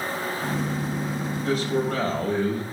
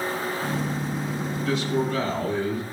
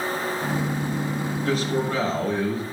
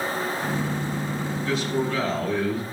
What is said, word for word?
This for bow is